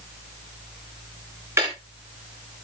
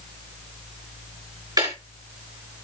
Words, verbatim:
(no speech)